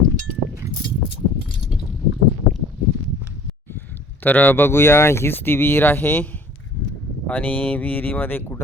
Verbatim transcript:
तर बघूया हीच ती विहीर आहे आणि विहिरीमध्ये कुठं